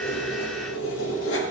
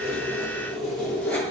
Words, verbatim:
(no speech)